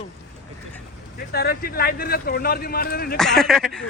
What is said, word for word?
ते तरक्षित लाईट तोंडावरती मारत